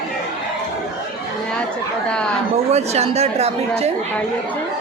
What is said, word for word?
અને આ છે બધા બહુ જ શાનદાર ટ્રાફિક છે.